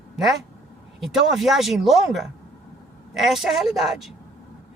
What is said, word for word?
né? Então a viagem longa, essa é a realidade.